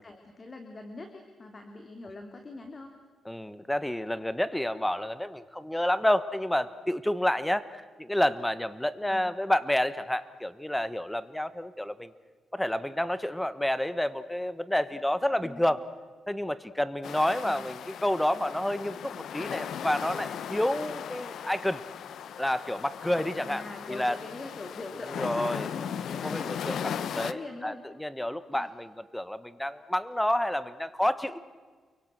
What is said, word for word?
Kể cái lần gần nhất ấy, mà bạn bị hiểu lầm qua tin nhắn được không? Ừm, thực ra thì lần gần nhất thì, à, bảo là gần nhất mình không nhớ lắm đâu. Thế nhưng mà tựu chung lại nhá, những cái lần mà nhầm lẫn, a, với bạn bè đi chẳng hạn, kiểu như là, hiểu lầm nhau theo cái kiểu là mình có thể là mình đang nói chuyện với bạn bè đấy về một cái vấn đề gì đó rất là bình thường. Thế nhưng mà chỉ cần mình nói mà mình cái câu đó mà nó hơi nghiêm túc một tí này, và nó lại thiếu cái icon là, kiểu, mặt cười đi chẳng hạn, À, thì thiếu là cái cái, kiểu, biểu tượng đúng cảm rồi, xúc, đúng không? có cái biểu tượng cảm xúc Gắn đấy, liền là luôn. tự nhiên nhiều lúc bạn mình còn tưởng là mình đang mắng nó hay là mình đang khó chịu.